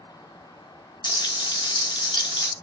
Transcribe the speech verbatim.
(no speech)